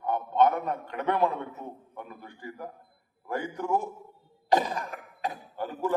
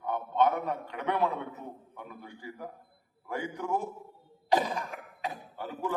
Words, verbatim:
ಆ ಭಾರನ ಕಡಿಮೆ ಮಾಡಬೇಕು ಅನ್ನೋ ದೃಷ್ಟಿಯಿಂದ ರೈತರಿಗೂ ಅನುಕೂಲ